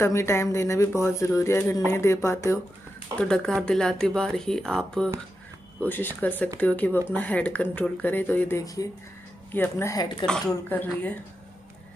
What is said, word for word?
Tummy time देना भी बहुत ज़रूरी है। अगर नहीं दे पाते हो तो डकार दिलाती बार ही आप कोशिश कर सकते हो कि वो अपना हेड कंट्रोल करे। तो ये देखिए ये अपना हेड कंट्रोल कर रही है।